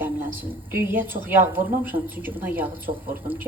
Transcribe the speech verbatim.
Dəmlənsin. Düyüyə çox yağ vurmamışam, çünki buna yağı çox vurdum ki.